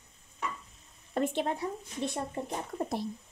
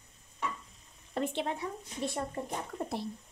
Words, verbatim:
अब इसके बाद हम डिश आउट करके आपको बताएंगे।